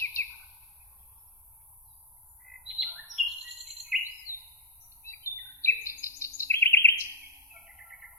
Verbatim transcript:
(no speech)